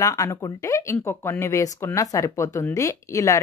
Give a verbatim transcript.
అనుకుంటే ఇంకో కొన్ని వేసుకున్నా సరిపోతుంది. ఇలా